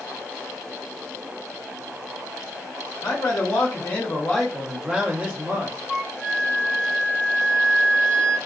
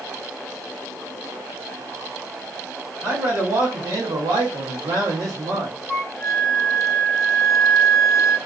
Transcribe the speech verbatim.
I'd rather walk at the end of a rifle than drown in this mud.